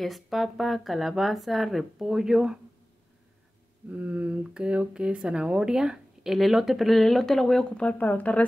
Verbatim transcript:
Es papa, calabaza, repollo, mmm, creo que zanahoria, el elote, pero el elote lo voy a ocupar para otra receta.